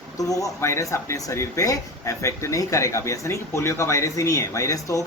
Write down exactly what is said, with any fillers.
तो वो वायरस अपने शरीर पे इफेक्ट नहीं करेगा। अभी ऐसा नहीं कि पोलियो का वायरस ही नहीं है, वायरस तो